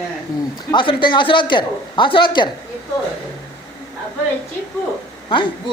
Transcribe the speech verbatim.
Asun tengok Asrat ker. Asrat ker. Apa cipu? Hah?